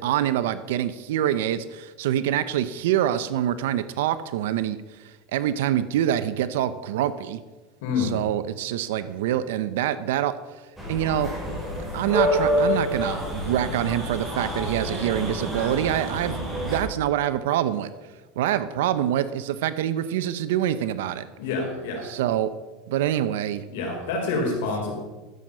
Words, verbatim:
on him about getting hearing aids so he can actually hear us when we're trying to talk to him. And he, every time we do that, he gets all grumpy. Mm. So it's just like real, and that, that'll, and you know, I'm not trying, I'm not going to rack on him for the fact that he has a hearing disability. I, I've, that's not what I have a problem with. What I have a problem with is the fact that he refuses to do anything about it. Yeah, yeah. So, but anyway. Yeah, that's irresponsible.